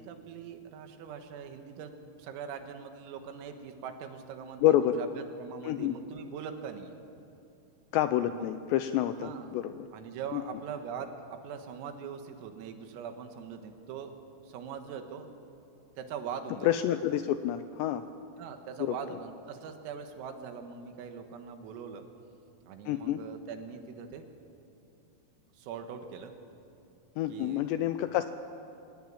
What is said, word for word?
आपली राष्ट्रभाषा आहे हिंदी, तर सगळ्या राज्यांमधल्या लोकांना येते पाठ्यपुस्तकामध्ये, बरोबर. अभ्यासक्रमामध्ये. मग तुम्ही बोलत का नाही? का बोलत नाही? प्रश्न होता. हां. बरोबर. आणि जेव्हा आपला वाद आपला संवाद व्यवस्थित होत नाही, एक दुसऱ्याला आपण समजत नाही, तो संवाद जो आहे तो त्याचा वाद तो होतो. प्रश्न कधी सुटणार? हां. हां, त्याचा वाद बरोबर. होतो. तसाच त्यावेळेस वाद झाला. मग मी काही लोकांना बोलवलं आणि हं, हं. मग त्यांनी तिथं ते सॉर्ट आउट केलं, हं, हं. की म्हणजे नेमकं कसं